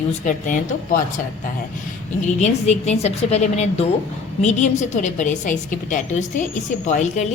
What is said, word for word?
Use करते हैं तो बहुत अच्छा लगता है। इंग्रेडिएंट्स देखते हैं। सबसे पहले मैंने दो मीडियम से थोड़े बड़े साइज़ के पोटैटोज़ थे, इसे बॉईल कर लिया।